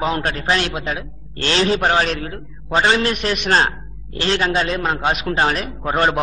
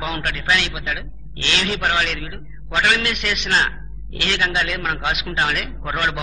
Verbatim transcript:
బాగుంటాడు, రిఫైన్ అయిపోతాడు, ఏమీ పర్వాలేదు, వీడు హోటల్ మీద చేసిన ఏమీ కంగారు లేదు, మనం కాసుకుంటాంలే, కుర్రవాడు